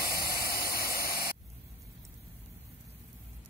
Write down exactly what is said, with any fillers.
(no speech)